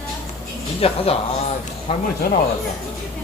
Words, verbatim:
이제 가자. 아, 할머니 전화 와서.